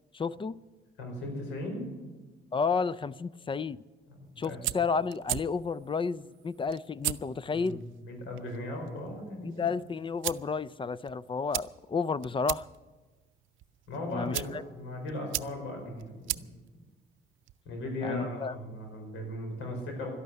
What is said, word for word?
شفته؟ خمسين تسعين. اه ال خمسين تسعين. شفت ده سعره عامل عليه اوفر برايز مية ألف جنيه، انت متخيل؟ مية ألف جنيه اه. مية ألف جنيه اوفر برايز على سعره، فهو اوفر بصراحة. ما هو ما بقى مش دي- ما دي الأسعار بقى دي. نفيديا يعني انت متمسكة